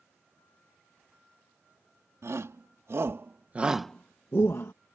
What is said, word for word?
Ah, oh, ah, ooh, ah.